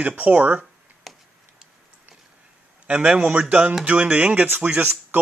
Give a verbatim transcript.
to pour. And then when we're done doing the ingots, we just go